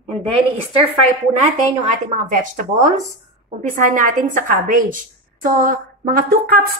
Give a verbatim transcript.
And then, i-stir fry po natin yung ating mga vegetables. Umpisahan natin sa cabbage. So, mga two cups